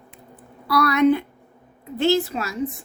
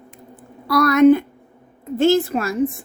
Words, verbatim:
on these ones,